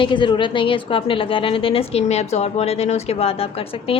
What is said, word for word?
की ज़रूरत नहीं है, इसको आपने लगा रहने देना, स्किन में एब्जॉर्ब होने देना, उसके बाद आप कर सकते हैं।